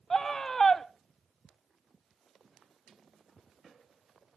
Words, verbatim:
(no speech)